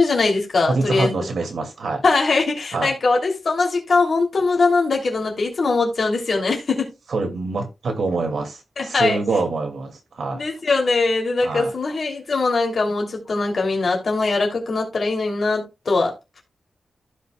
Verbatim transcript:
じゃないですか、とりあえず。を示します。はい。はい。なんか私その時間ほんと無駄なんだけどなっていつも思っちゃうんですよね。それ全く思います。すはい。ごい思います。はですよね。で、なんかその辺いつもなんかもうちょっとなんかみんな頭柔らかくなったらいいのになとは